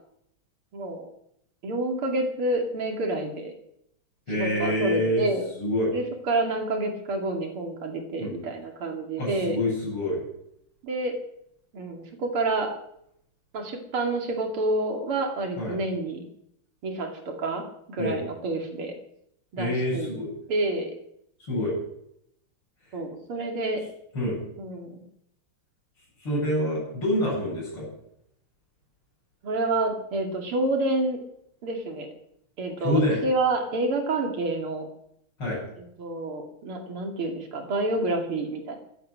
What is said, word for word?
もうよんかげつめくらいで仕事は取れえー、て、すごい。で、そこから何ヶ月か後に本が出てみうん。たいな感じあ、すごで、い、すごい。で、うん、そこから、まあ、出版の仕事は割とはい。年ににさつとかぐらいのお、ペースで出しえー、ていっすごい。て、すごい。そう、それで、うん。うん、それは、どんな本ですか？それは、えっと、評伝ですね。えっと、私評伝。は映画関係の、はい。えっと、な、なんていうんですか、バイオグラフィーみたいな。